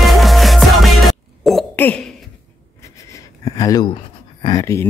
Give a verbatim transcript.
Oke, halo, hari ini